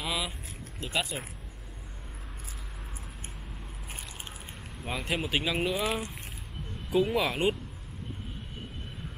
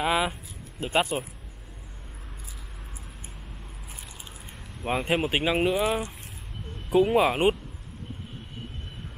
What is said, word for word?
đã được cắt rồi. Và thêm một tính năng nữa cũng ở nút